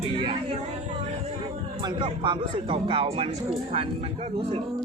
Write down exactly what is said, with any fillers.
ปีอะมันก็ความรู้สึกเก่าๆมันผูกพันมันก็รู้สึก